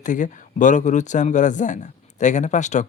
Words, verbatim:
থেকে বড় করে উচ্চারণ করা যায় না। তাই এখানে পাঁচটা